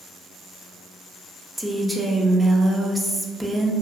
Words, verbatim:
D J Mellow Spin.